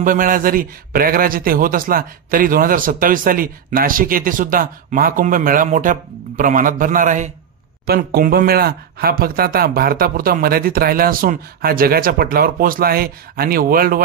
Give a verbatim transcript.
कुंभमेळा जरी प्रयागराज येथे होत असला तरी दोन हजार सत्तावीस साली नाशिक येथे सुद्धा महाकुंभ मेळा मोठ्या प्रमाणात भरणार आहे. पण कुंभमेळा हा फक्त आता भारतापुरता मर्यादित राहिला असून हा जगाच्या पटलावर पोहोचला आहे आणि वर्ल्ड